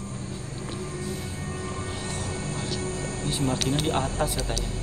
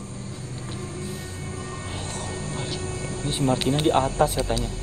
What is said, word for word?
Ini si Martina di atas katanya.